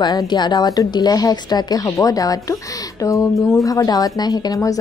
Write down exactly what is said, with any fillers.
দাৱাতটো দিলেহে এক্সট্ৰাকে হ'ব দাৱাতটো তো মোৰ ভাগৰ দাৱাত নাই সেইকাৰণে মই